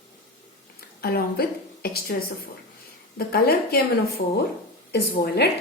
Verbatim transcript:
along with H two S O four. The color K M N O four is violet